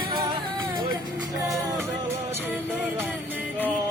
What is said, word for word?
চলে গেলেন।